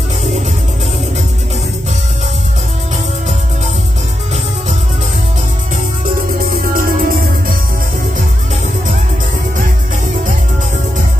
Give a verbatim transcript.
(no speech)